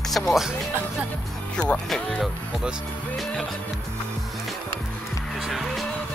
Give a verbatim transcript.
Someone. You're right. Here you go. Hold this.